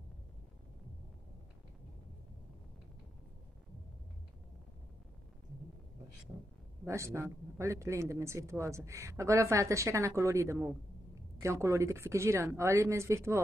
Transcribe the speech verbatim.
Bastante. Olha que linda, minhas virtuosas. Agora vai até chegar na colorida, amor. Tem uma colorida que fica girando. Olha, minhas virtuosas.